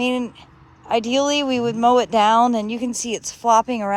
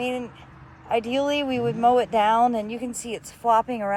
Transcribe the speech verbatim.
I mean, ideally we would mow it down, and you can see it's flopping around.